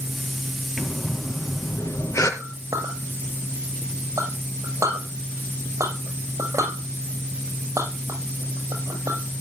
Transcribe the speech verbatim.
(no speech)